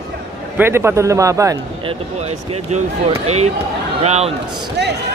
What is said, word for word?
Pwede pa itong lumaban. Ito po ay scheduled for eight rounds.